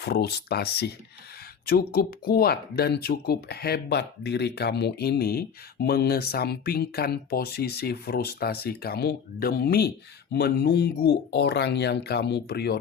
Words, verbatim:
frustasi. Cukup kuat dan cukup hebat diri kamu ini mengesampingkan posisi frustasi kamu demi menunggu orang yang kamu prioritaskan